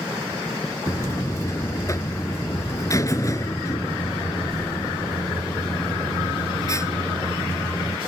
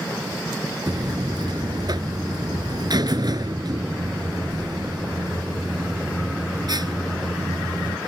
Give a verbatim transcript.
(no speech)